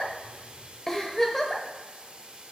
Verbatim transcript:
(no speech)